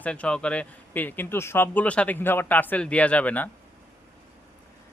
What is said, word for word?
সহকারে, কিন্তু সবগুলোর সাথে কিন্তু আবার টার্সেল দেওয়া যাবে না।